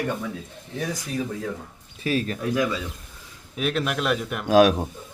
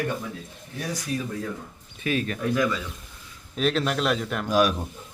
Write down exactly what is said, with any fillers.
ਗੱਬਨ ਜੀ ਇਹ ਸੀਲ ਬੜੀ ਆ। ਠੀਕ ਹੈ ਇੱਧਰ ਬਹਿ ਜਾਓ। ਇਹ ਕਿੰਨਾ ਕੁ ਲੈ ਜਾਓ ਟਾਈਮ? ਆ ਵੇਖੋ